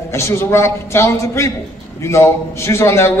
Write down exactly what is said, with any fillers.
And she's around talented people. You know, she's on that